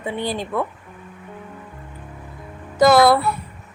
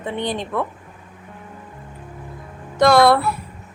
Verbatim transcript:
তো নিয়ে নিব। তো